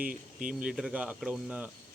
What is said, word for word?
team లీడర్గా అక్కడ ఉన్న